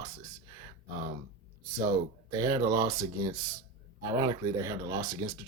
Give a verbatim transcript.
losses. Um, so they had a loss against, ironically, they had a loss against the